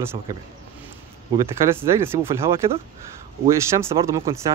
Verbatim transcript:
هو كمان. وبيتكلس ازاي؟ نسيبه في الهواء كده، والشمس برده ممكن تساعد